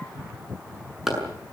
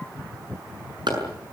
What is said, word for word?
(no speech)